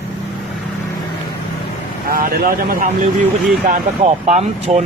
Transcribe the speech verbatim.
เดี๋ยวเราจะมาทำรีวิววิธีการประกอบปั๊มชน